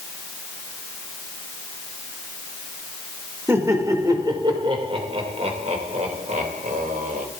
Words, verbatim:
(no speech)